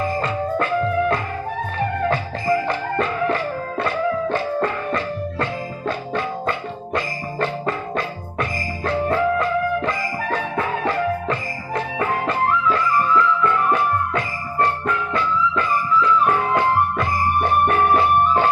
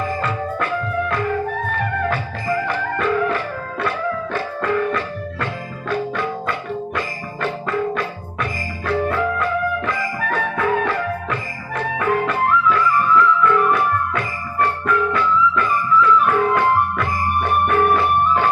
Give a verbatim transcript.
(no speech)